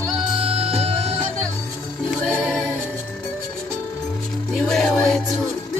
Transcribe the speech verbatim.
Ni wewe tu.